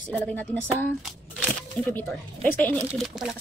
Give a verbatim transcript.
Ilalagay natin na sa incubator. Guys, kaya ini-incubate ko pala kasi